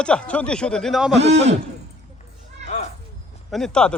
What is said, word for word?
자, 저 내 쇼대, 내 아마도 쳐줘. 아니 따.